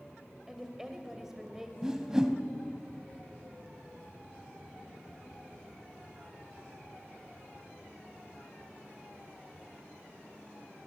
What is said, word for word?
And if anybody's been making